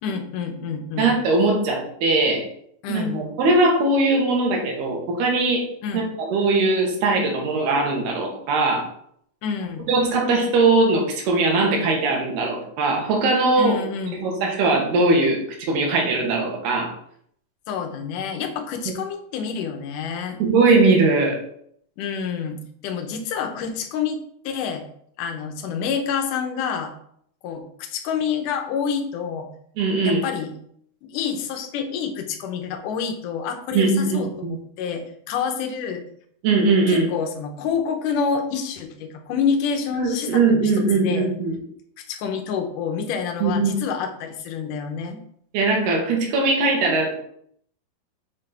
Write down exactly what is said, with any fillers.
うんうんうんうん。なって思っちゃって、なんかうん。これはこういうものだけど、他になんかうん。どういうスタイルのものがあるんだろうとか、うん。これを使った人の口コミは何て書いてあるんだろうとか、他うんのうん。そうした人はどういう口コミを書いてるんだろうとか、そうだね。やっぱ口コミって見るよね。すごい見る。うん。でも実は口コミって、あの、そのメーカーさんが、こう、口コミが多いと、うんうん。やっぱりいい、そしていい口コミが多いと、あ、これうん良さうん。そうと思って買わせる、うんうんうん。結構その広告の一種っていうか、コミュニケーション施策のうんうん一つで、うんうんうん。口コミ投稿みたいなのはうんうん。実はあったりするんだよね。いや、なんか口コミ書いたら